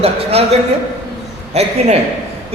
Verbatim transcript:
दक्षिणागण्य है कि नहीं?